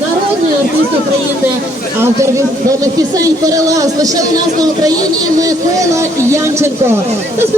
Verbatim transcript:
Народний артист України, автор відомих пісень «Перелаз», лише в нас на Україні Микола Янченко.